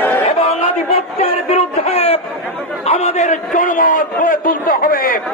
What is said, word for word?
এবং আধিপত্যের বিরুদ্ধে আমাদের জনমত গড়ে তুলতে হবে।